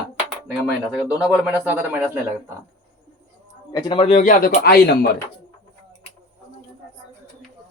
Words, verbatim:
देखा माइनस, अगर दोनों बॉल माइनस आता तो माइनस नहीं लगता। एच नंबर भी हो गया। आप देखो आई नंबर